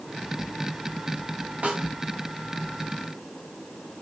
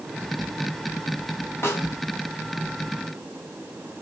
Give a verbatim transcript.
(no speech)